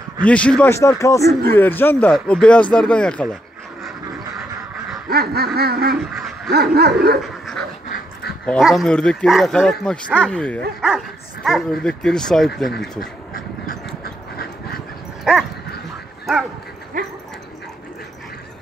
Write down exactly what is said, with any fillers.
Yeşil başlar kalsın diyor Ercan da o beyazlardan yakala. O adam ördekleri yakalatmak istemiyor ya. Tur ördekleri sahiplendi Tur.